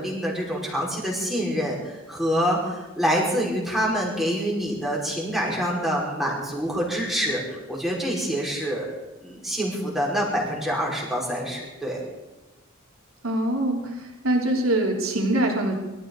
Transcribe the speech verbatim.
定的这种长期的信任和来自于他们给予你的情感上的满足和支持，我觉得这些是幸福的那百分之二十到三十，对。哦，那就是情感上的